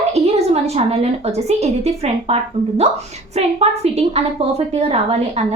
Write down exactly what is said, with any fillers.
ఈ రోజు మన ఛానల్లో వచ్చేసి ఏదైతే ఫ్రంట్ పార్ట్ ఉంటుందో ఫ్రంట్ పార్ట్ ఫిట్టింగ్ అనే పర్ఫెక్ట్గా రావాలి అన్న